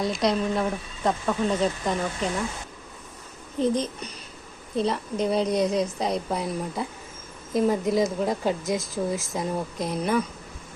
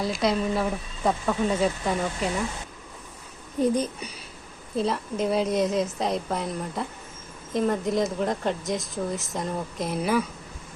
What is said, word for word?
మళ్ళీ టైం ఉన్నప్పుడు తప్పకుండా చెప్తాను, ఓకేనా. ఇది ఇలా డివైడ్ చేసేస్తే అయిపోయాయి అనమాట. ఈ మధ్యలో కూడా కట్ చేసి చూపిస్తాను, ఓకేనా.